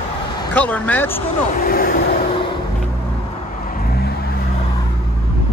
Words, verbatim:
Color matched or no?